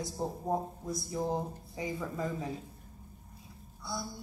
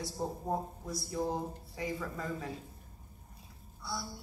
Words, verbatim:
But what was your favourite moment? Um,